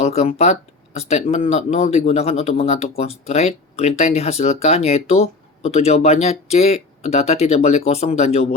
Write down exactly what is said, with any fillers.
keempat, statement not null digunakan untuk mengatur constraint. Perintah yang dihasilkan yaitu untuk jawabannya C, data tidak boleh kosong dan jawabannya